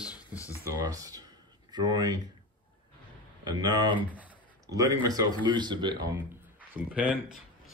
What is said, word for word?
This is the last drawing. And now I'm letting myself loose a bit on some paint.